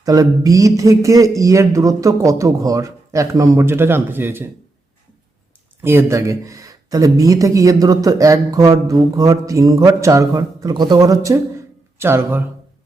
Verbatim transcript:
তাহলে বি থেকে ই এর দূরত্ব কত ঘর, এক নম্বর যেটা জানতে চেয়েছে এর দাগে। তাহলে বি থেকে ই এর দূরত্ব এক ঘর, দু ঘর, তিন ঘর, চার ঘর। তাহলে কত ঘর হচ্ছে? চার ঘর।